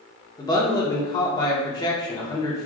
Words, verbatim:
The bundle had been caught by a projection a hundred